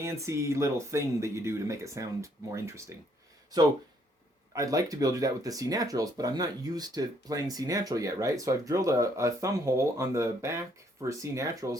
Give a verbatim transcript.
fancy little thing that you do to make it sound more interesting. So I'd like to be able to do that with the C naturals, but I'm not used to playing C natural yet, right? So I've drilled a, a thumb hole on the back for C naturals